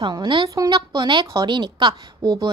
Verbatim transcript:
경우는 속력분의 거리니까 오 분